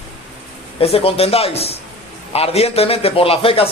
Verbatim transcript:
ese contendáis ardientemente por la fe católica.